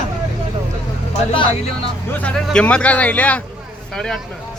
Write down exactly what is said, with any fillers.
किंमत काय सांगितल्या? साडेआठ